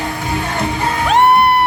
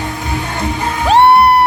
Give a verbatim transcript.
(no speech)